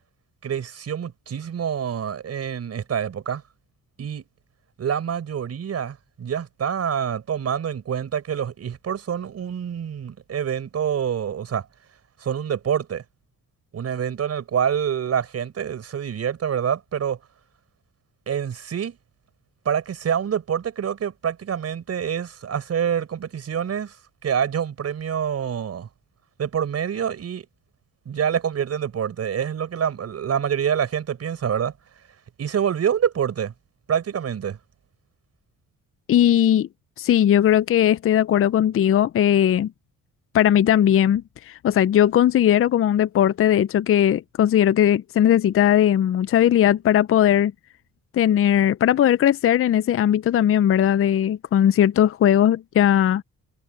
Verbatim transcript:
creció muchísimo en esta época y la mayoría ya está tomando en cuenta que los esports son un evento, o sea, son un deporte, un evento en el cual la gente se divierte, ¿verdad? Pero en sí, para que sea un deporte, creo que prácticamente es hacer competiciones, que haya un premio de por medio y ya le convierte en deporte. Es lo que la, la mayoría de la gente piensa, ¿verdad? Y se volvió un deporte, prácticamente. Y sí, yo creo que estoy de acuerdo contigo. Eh, para mí también. O sea, yo considero como un deporte, de hecho, que considero que se necesita de mucha habilidad para poder tener, para poder crecer en ese ámbito también, ¿verdad? De con ciertos juegos ya.